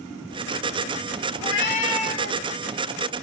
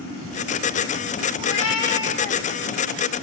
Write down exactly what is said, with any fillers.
(no speech)